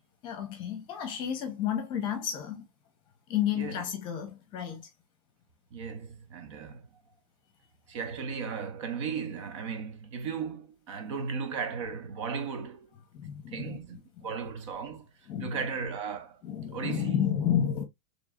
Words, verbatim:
Yeah, okay. Yeah, she is a wonderful dancer. Indian Yes, classical, right? yes, and uh, she actually uh, conveys. uh, I mean, if you uh, don't look at her Bollywood things, Bollywood songs, look at her uh, Odissi.